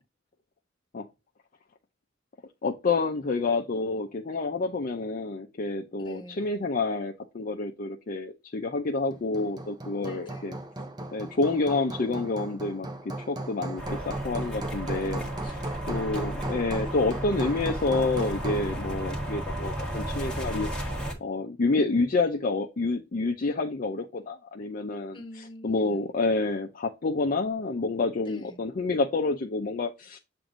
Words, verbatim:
어. 어떤 저희가 또 이렇게 생활을 하다 보면은 이렇게 또 네. 취미 생활 같은 거를 또 이렇게 즐겨 하기도 하고 또 그걸 이렇게 예 좋은 경험 즐거운 경험들 막 이렇게 추억도 많이 또 쌓고 하는 것 같은데 또 예 또 어떤 의미에서 이게 뭐 그게 또 어떤 취미 생활이 어 유미 유지하지가 어 유 유지하기가 어렵거나 아니면은 또 뭐 음. 예 바쁘거나 뭔가 좀 어떤 네. 흥미가 떨어지고 뭔가